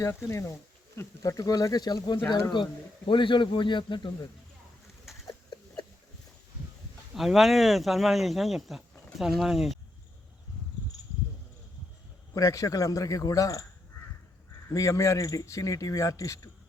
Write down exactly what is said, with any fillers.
చేస్తే నేను తట్టుకోలేక సెల్ ఫోన్ ఎవరికో పోలీసు వాళ్ళకి ఫోన్ చేస్తున్నట్టు ఉంది. అభిమాని సన్మానం చేసినా చెప్తా. సన్మానం చేసి ప్రేక్షకులందరికీ కూడా మీ ఎంఆర్ రెడ్డి సినీ టీవీ ఆర్టిస్టు